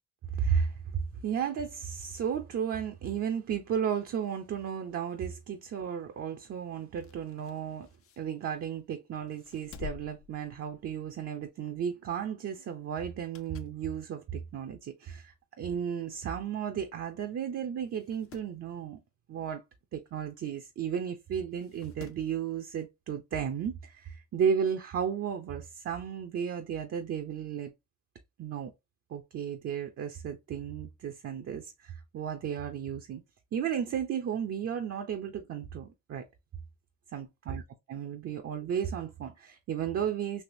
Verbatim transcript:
Yeah, that's so true. And even people also want to know nowadays, kids are also wanted to know regarding technologies, development, how to use, and everything. We can't just avoid them in use of technology. In some or the other way, they'll be getting to know what technology is. Even if we didn't introduce it to them, they will, however, some way or the other, they will let know, okay, there is a thing, this and this, what they are using. Even inside the home, we are not able to control, right? Some point of time will be always on phone, even though we